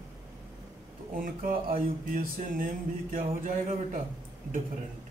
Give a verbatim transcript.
तो उनका आई U P A से नेम भी क्या हो जाएगा बेटा, डिफरेंट।